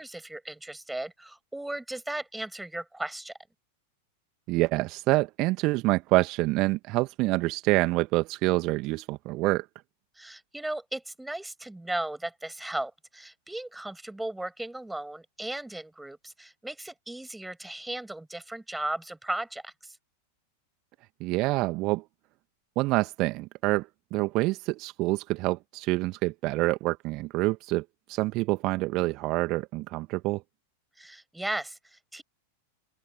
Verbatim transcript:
if you're interested, or does that answer your question? Yes, that answers my question and helps me understand why both skills are useful for work. You know, it's nice to know that this helped. Being comfortable working alone and in groups makes it easier to handle different jobs or projects. Yeah, well, one last thing. Are there ways that schools could help students get better at working in groups if some people find it really hard or uncomfortable? Yes,